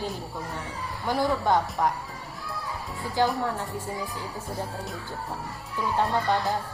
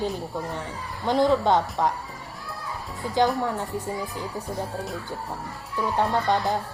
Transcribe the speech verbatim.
lingkungan. Menurut Bapak, sejauh mana visi misi itu sudah terwujud, Pak? Terutama pada